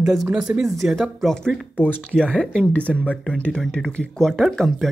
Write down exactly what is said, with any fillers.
दस गुना से भी ज़्यादा प्रॉफिट पोस्ट किया है इन दिसंबर ट्वेंटी ट्वेंटी टू की क्वार्टर कंपेयर